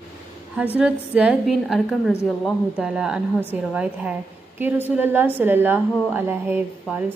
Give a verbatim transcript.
हज़रत ज़ैद बिन अरकम रज़ियल्लाहु ताला अन्हु से रवायत है कि रसूलुल्लाह सल्लल्लाहु अलैहि